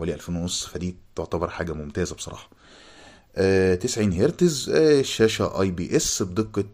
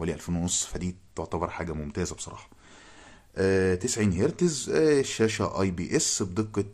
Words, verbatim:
حوالي ألفين ونص، فدي تعتبر حاجة ممتازة بصراحة. آه تسعين هرتز، آه الشاشة اي بي اس بدقة